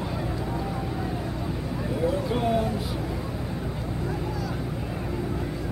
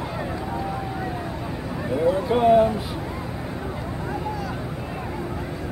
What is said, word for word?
There it comes.